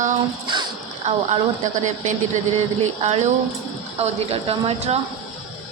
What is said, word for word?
आलू भर्ता कर धीरे धीरे देली आलू आ दुटा टमाटर